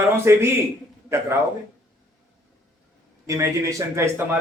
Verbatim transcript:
से भी टकराओगे। इमेजिनेशन का इस्तेमाल